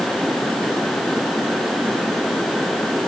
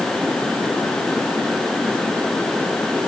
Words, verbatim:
(no speech)